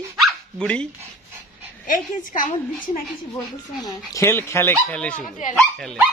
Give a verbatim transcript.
বুড়ি এই কিছু কামড় দিচ্ছে না, কিছু বলতেছে না। খেল খেলে খেলে শুধু খেলে।